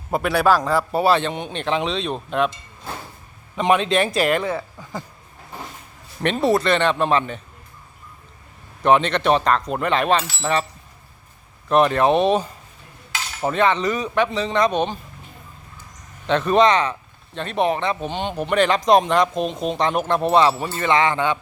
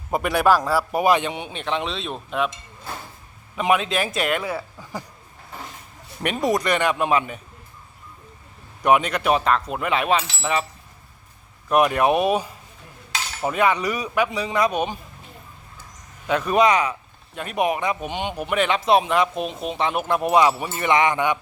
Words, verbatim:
ว่าเป็นอะไรบ้างนะครับเพราะว่ายังเนี่ยกำลังลื้ออยู่นะครับน้ำมันนี่แดงแจ๋เลยเหม็นบูดเลยนะครับน้ำมันเนี่ยจอดนี่ก็จอดตากฝนไว้หลายวันนะครับก็เดี๋ยวขออนุญาตลื้อแป๊บนึงนะครับผมแต่คือว่าอย่างที่บอกนะครับผมผมไม่ได้รับซ่อมนะครับโครงโครงตานกนะเพราะว่าผมไม่มีเวลานะครับ